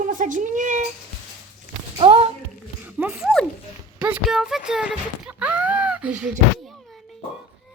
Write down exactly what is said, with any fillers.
Ça diminuer. Oh, m'en fous. Parce que en fait, euh, le fait de... Ah, mais je l'ai déjà dit.